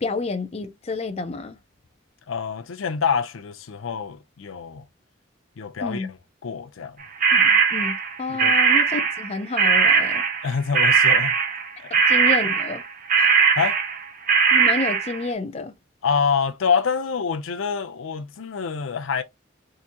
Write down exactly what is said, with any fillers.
表演一之类的吗？呃，之前大学的时候有有表演嗯过，这样。嗯，有 哦，那这样子很好诶，怎么说？经验的，啊你蛮有经验的。啊，对啊，但是我觉得我真的还